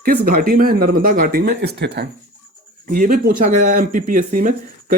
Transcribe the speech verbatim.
किस घाटी में है? नर्मदा घाटी में स्थित है। ये भी पूछा गया है एमपीपीएससी में।